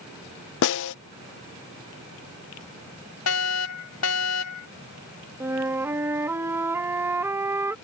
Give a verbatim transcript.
(no speech)